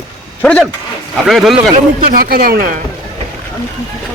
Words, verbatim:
সরে যান। আপনাকে ধরলো কেন? মুখটা ঢাকা দাও না।